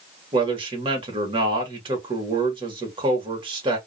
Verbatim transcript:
Whether she meant it or not, he took her words as a covert step